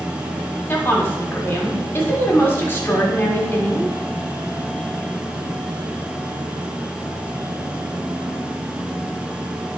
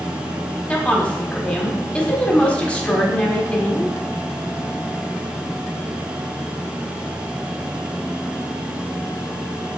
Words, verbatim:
Now honestly, Graham, isn't it a most extraordinary thing?